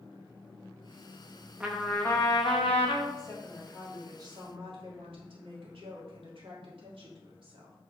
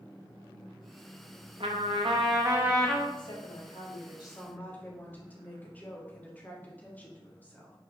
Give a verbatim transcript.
Except that I copied her so much they wanted to make a joke and attract attention to himself.